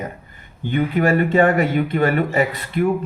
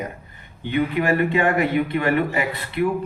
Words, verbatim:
you की value क्या आ गई, यू की वैल्यू एक्स क्यूब